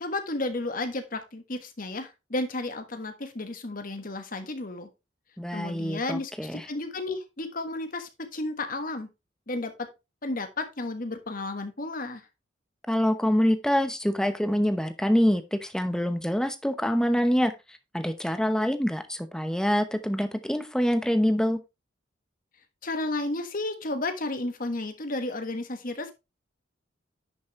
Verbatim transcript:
Coba tunda dulu aja praktik tipsnya ya, dan cari alternatif dari sumber yang jelas saja dulu. Baik, Kemudian oke. diskusikan juga nih di komunitas pecinta alam dan dapat pendapat yang lebih berpengalaman pula. Kalau komunitas juga ikut menyebarkan nih tips yang belum jelas tuh keamanannya. Ada cara lain nggak supaya tetap dapat info yang kredibel? Cara lainnya sih coba cari infonya itu dari organisasi resmi